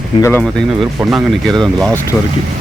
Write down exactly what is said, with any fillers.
இங்கெல்லாம் பார்த்தீங்கன்னா வெறும் பொன்னாங்க நிற்கிறது அந்த லாஸ்ட் வரைக்கும்.